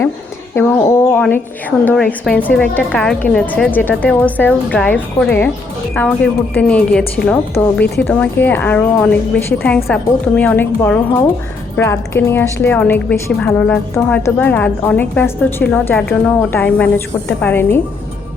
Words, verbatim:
এবং ও অনেক সুন্দর এক্সপেন্সিভ একটা কার কিনেছে, যেটাতে ও সেলফ ড্রাইভ করে আমাকে ঘুরতে নিয়ে গিয়েছিল। তো বিথি, তোমাকে আরও অনেক বেশি থ্যাঙ্কস আপু, তুমি অনেক বড় হও। রাতকে নিয়ে আসলে অনেক বেশি ভালো লাগতো, হয়তো বা রাত অনেক ব্যস্ত ছিল যার জন্য ও টাইম ম্যানেজ করতে পারেনি।